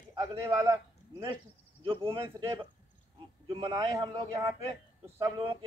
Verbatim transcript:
अगले वाला नेक्स्ट जो वुमेन्स डे जो मनाए हम लोग यहाँ पे, तो सब लोगों के